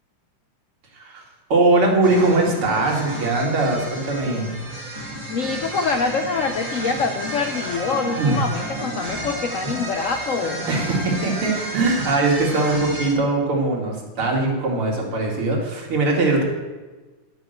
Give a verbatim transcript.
Hola Juli, ¿cómo estás? ¿En qué andas? Cuéntame. Nico, con ganas de saber de ti, ya que has perdido últimamente, contame por qué tan ingrato. Ay, es que estaba un poquito como nostálgico, como desaparecido. Y mira que ayer